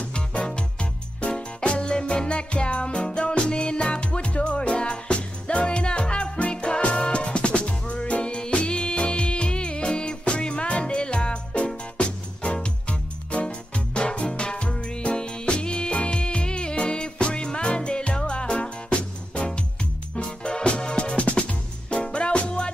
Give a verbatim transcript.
Elimina camp down in Equatoria, down in Africa. So free, free Mandela. Free, free Mandela. But I what